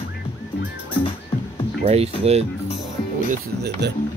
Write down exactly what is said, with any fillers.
bracelets. Oh, this is the, the